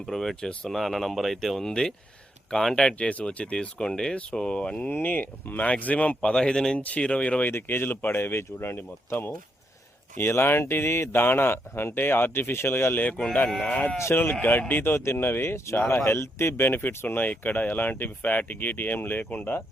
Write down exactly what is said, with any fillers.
Provide చేస్తున్నా అన్న number అయితే ఉంది, కాంటాక్ట్ చేసి వచ్చి తీసుకోండి. సో అన్నీ మ్యాక్సిమం పదహైదు నుంచి ఇరవై ఇరవై ఐదు కేజీలు పడేవి చూడండి. మొత్తము ఎలాంటిది దాణా అంటే ఆర్టిఫిషియల్గా లేకుండా న్యాచురల్ గడ్డితో తిన్నవి, చాలా హెల్తీ బెనిఫిట్స్ ఉన్నాయి ఇక్కడ, ఎలాంటి ఫ్యాట్ గీట్ ఏం లేకుండా.